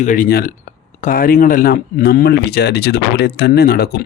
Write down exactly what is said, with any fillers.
കഴിഞ്ഞാൽ കാര്യങ്ങളെല്ലാം നമ്മൾ വിചാരിച്ചതുപോലെ തന്നെ നടക്കും.